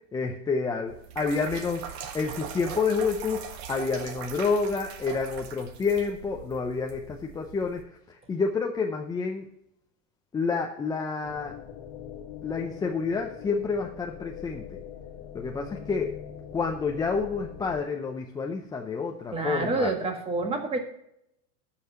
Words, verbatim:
Este, había menos, en sus tiempos de juventud había menos droga, eran otros tiempos, no habían estas situaciones. Y yo creo que más bien la, la, la inseguridad siempre va a estar presente. Lo que pasa es que cuando ya uno es padre, lo visualiza de otra Claro, forma. de otra forma, porque